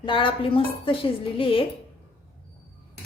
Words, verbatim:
डाळ आपली मस्त शिजलेली आहे.